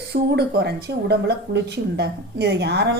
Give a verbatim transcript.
சூடு குறைஞ்சி உடம்புல குளிர்ச்சி உண்டாகும். இதை யாரெல்லாம்